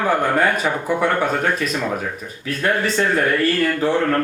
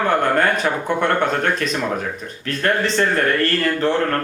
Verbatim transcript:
M çabuk koparıp atacak kesim olacaktır. Bizler liselilere iyinin, doğrunun,